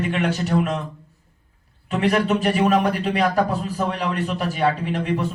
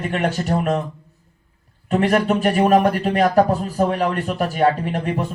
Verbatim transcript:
लक्ष ठेवणं. तुम्ही जर तुमच्या जीवनामध्ये तुम्ही आतापासून सवय लावली स्वतःची आठवी नववी पासून